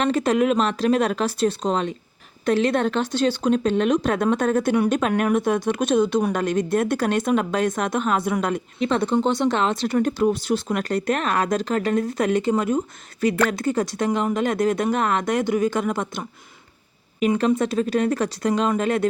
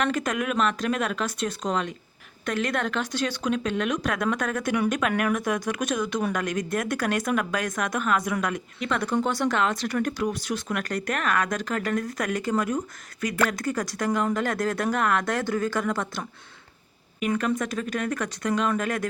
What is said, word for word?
దానికి తల్లులు మాత్రమే దరఖాస్తు చేసుకోవాలి. తల్లి దరఖాస్తు చేసుకునే పిల్లలు ప్రథమ తరగతి నుండి పన్నెండో తరగతి వరకు చదువుతూ ఉండాలి. విద్యార్థి కనీసం డెబ్బై శాతం హాజరుండాలి. ఈ పథకం కోసం కావాల్సినటువంటి ప్రూఫ్స్ చూసుకున్నట్లయితే ఆధార్ కార్డు అనేది తల్లికి మరియు విద్యార్థికి ఖచ్చితంగా ఉండాలి. అదేవిధంగా ఆదాయ ధృవీకరణ పత్రం, ఇన్కమ్ సర్టిఫికేట్ అనేది ఖచ్చితంగా ఉండాలి. అదే